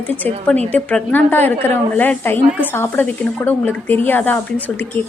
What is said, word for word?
check பண்ணிவிட்டு ப்ரெக்னெண்ட்டாக இருக்கிறவங்கள டைமுக்கு சாப்பிட வைக்கணும் கூட உங்களுக்கு தெரியாதா அப்படின்னு சொல்லிட்டு கேட்க